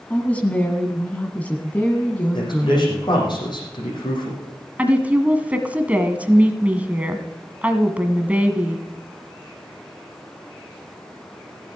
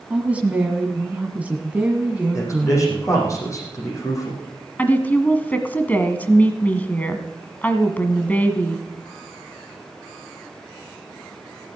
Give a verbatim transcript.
I was married when I was a very young girl. The tradition promises to be fruitful. And if you will fix a day to meet me here, I will bring the baby.